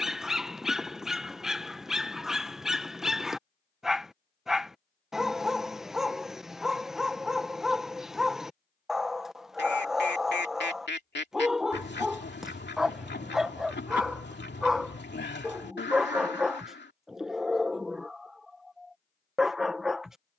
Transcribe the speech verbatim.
(no speech)